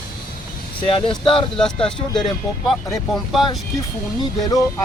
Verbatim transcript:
C'est à l'instar de la station de repompage qui fournit de l'eau à